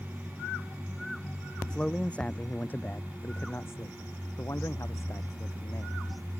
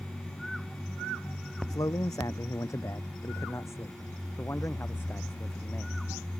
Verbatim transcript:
Slowly and sadly he went to bed, but he could not sleep, for wondering how the stipes were to be made.